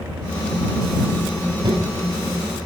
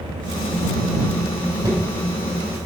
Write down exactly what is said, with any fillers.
(no speech)